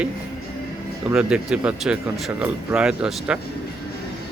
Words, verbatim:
তোমরা দেখতে পাচ্ছ এখন সকাল প্রায় দশটা।